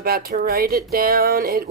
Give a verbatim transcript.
About to write it down. It